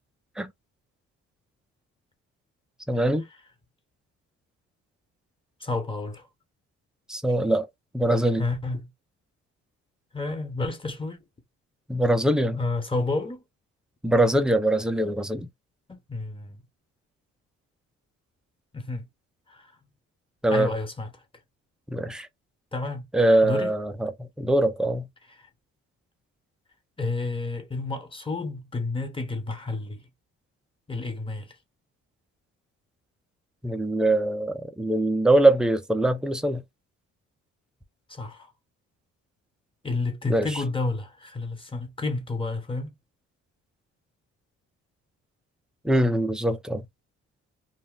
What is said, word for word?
سامعني؟ ساو باولو. سواء لا، برازيليا. ها. ها بلاش تشويق. برازيليا. آه ساو باولو. برازيليا برازيليا برازيليا. مم. مهم. تمام. ايوه ايوه سمعتك. ماشي. تمام. دوري. آه دورك اه. آه المقصود بالناتج المحلي الإجمالي. ال- الدولة بيدخل لها كل سنة. صح. اللي بتنتجه ماشي. الدولة خلال السنة قيمته بقى فاهم. امم بالظبط اه.